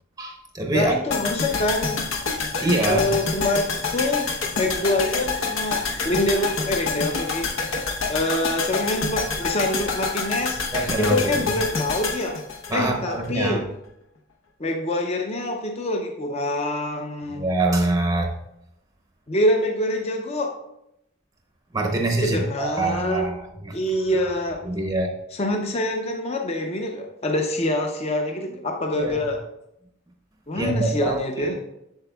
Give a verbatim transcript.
Tapi ya itu buset kan. Iya. Uh, kemarin baik gua aja Lindel eh Lindel lagi. Eh terus bisa duduk Martinez. Itu kan benar tahu dia. Eh, tapi Maguire-nya waktu itu lagi kurang. Ya. Giliran Maguire jago. Martinez itu. Iya. Iya. Sangat disayangkan banget deh ini ada sial-sialnya gitu. Apa gara-gara mana ya, sialnya itu?